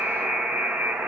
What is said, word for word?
(no speech)